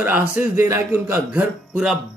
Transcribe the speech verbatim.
आशीष दे रहा है कि उनका घर पूरा